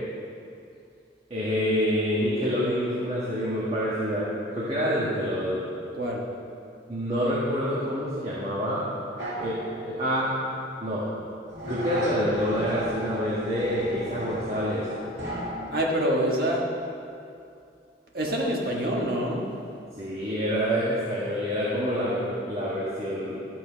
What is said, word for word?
Eh, Nickelodeon hizo una serie muy parecida, creo que era de Nickelodeon. No recuerdo cómo se llamaba. Eh, ah, no. Creo que era la de Lola García, en vez de Isa González. Ay, pero esa. Esa era en español, ¿no? Sí, era en español, era como la, la versión